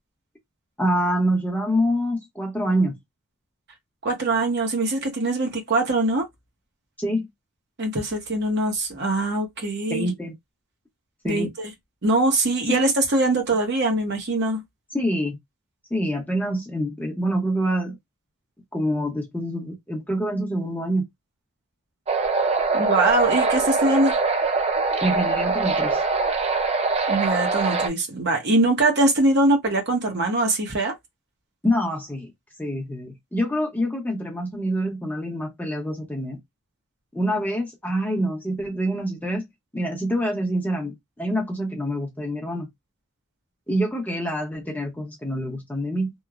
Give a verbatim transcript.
Ah, nos llevamos cuatro años. Cuatro años. Y me dices que tienes veinticuatro, ¿no? Sí, Entonces él tiene unos... Ah, ok. veinte. Sí, Veinte. No, sí, y él está estudiando todavía, me imagino. sí, sí, apenas, empe- bueno, creo que va como después de su, eh, creo que va en su segundo año, Wow, ¿y qué está estudiando? ingeniería automotriz. Ingeniería automotriz. Va, ¿y nunca te has tenido una pelea con tu hermano así fea? No, sí, sí, sí. Yo creo, yo creo que entre más unido eres con alguien, más peleas vas a tener. Una vez, ay, no, sí te tengo unas historias. Mira, sí te voy a ser sincera, hay una cosa que no me gusta de mi hermano. Y yo creo que él ha de tener cosas que no le gustan de mí.